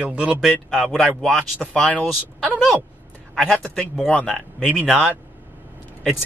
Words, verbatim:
a little bit. Uh, would I watch the finals? I don't know. I'd have to think more on that. Maybe not.